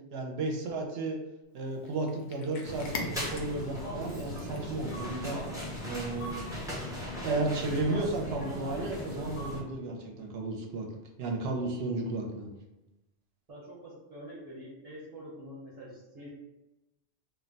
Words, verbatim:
Yani beş saati e, kulaklıkla dört saati kulaklıkla falan yani saçma olduğunda e, eğer çevirebiliyorsak kablolu hali o zaman oynatılır gerçekten kablosuz kulaklık. Yani kablosuz oyuncu kulaklığı. Sana çok basit bir örnek vereyim. E-sporda kullanılan mesela